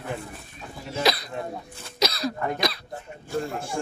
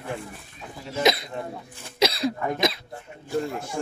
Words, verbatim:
আপনাকে দেওয়া চল্লিশ